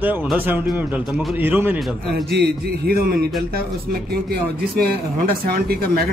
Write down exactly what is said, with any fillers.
Honda seventy में डलता है मगर हीरो में नहीं डलता। जी जी हीरो में नहीं डलता उसमें, क्योंकि जिसमें होंडा सेवेंटी का